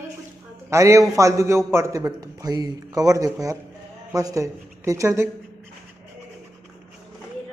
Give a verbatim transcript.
अरे वो फालतू के वो पढ़ते बैठते भाई। कवर देखो यार, मस्त है। टेक्सचर देख,